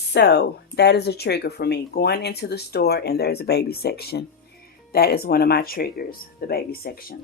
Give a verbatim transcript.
So that is a trigger for me. Going into the store and there's a baby section. That is one of my triggers, the baby section.